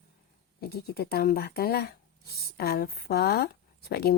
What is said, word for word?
Jadi kita tambahkanlah alfa sebab dia